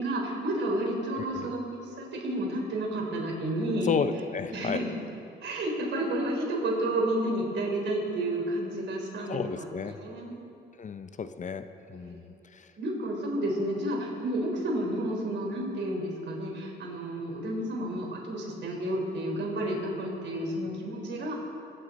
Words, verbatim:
が、まだ割とその日数的にも経ってなかっただけに、そうですね、はい。やっぱりこれは一言みんなに言ってあげたいっていう感じがしたんそうですかね。ね。うん、そうですね。うん。なんかそうですね、じゃあ、もう奥様のその何て言うんですかね、あの、旦那様を後押ししてあげようっていう、頑張れ頑張れっていうその気持ちが